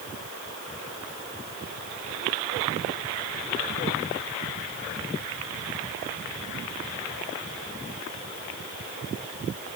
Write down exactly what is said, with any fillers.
(no speech)